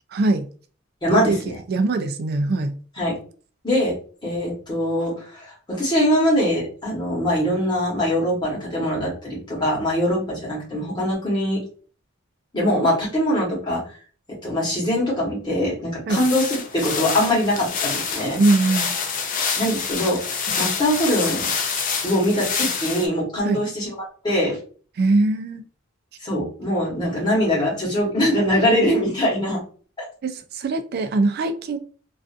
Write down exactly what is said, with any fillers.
はい。山ですね。山ですね。はい。はい。で、えっと、私は今まで、あの、まあ、いろんな、まあ、ヨーロッパの建物だったりとか、まあ、ヨーロッパじゃなくても他の国でも、まあ、建物とか、えっと、まあ、自然とか見て、なんかはい。感動するっていうことはあんまりなかったんですね。うん。なんですけど、マッターホルンを見た時にもう感はい。動してしまって、へえ。そう、もうなんか涙がちょちょ、なんか流れるみたいな。で、そそれって、あの、ハイキング